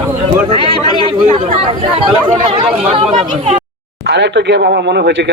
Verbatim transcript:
আর একটা গেম আমার মনে হয়েছে